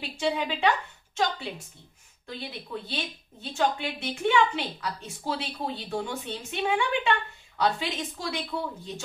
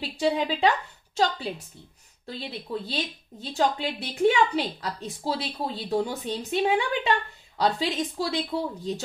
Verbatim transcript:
Picture है बेटा chocolates की। तो ये देखो, ये ये चॉकलेट देख लिया आपने, अब इसको देखो, ये दोनों सेम सेम है ना बेटा। और फिर इसको देखो, ये